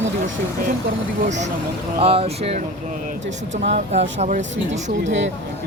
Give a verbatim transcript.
কর্মদিবস সেই প্রথম কর্মদিবসের যে সূচনা সাভারের স্মৃতিসৌধে